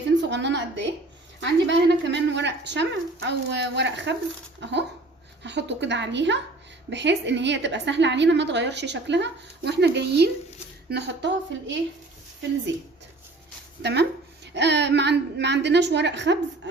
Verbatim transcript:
شايفين صغننه قد ايه. عندي بقى هنا كمان ورق شمع او ورق خبز اهو، هحطه كده عليها بحيث ان هي تبقى سهله علينا ما تغيرش شكلها واحنا جايين نحطها في الايه في الزيت. تمام. آه ما عندناش ورق خبز